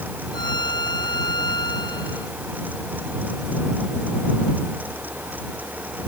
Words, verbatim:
(no speech)